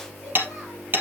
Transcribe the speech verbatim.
(no speech)